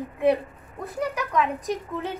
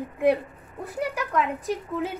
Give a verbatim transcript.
உஷ்ணத்தை குறைச்சி குளிர்